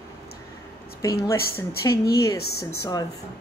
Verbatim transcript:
It's been less than ten years since I've